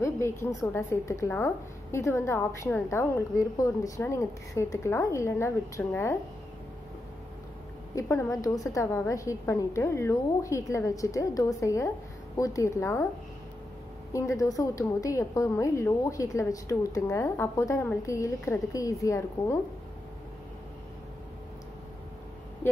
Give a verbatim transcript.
Baking soda சேர்த்துக்கலாம். இது வந்து ஆப்ஷனல் தான், உங்களுக்கு விருப்பம் இருந்துச்சுன்னா நீங்கள் சேர்த்துக்கலாம், இல்லைன்னா விட்டுருங்க. இப்போ நம்ம தோசை தவாவை ஹீட் பண்ணிவிட்டு லோ ஹீட்டில் வச்சுட்டு தோசையை ஊற்றிடலாம். இந்த தோசை ஊற்றும் போது எப்போவுமே லோ ஹீட்டில் வச்சுட்டு ஊற்றுங்க, அப்போ தான் நம்மளுக்கு இழுக்கிறதுக்கு ஈஸியாக இருக்கும்.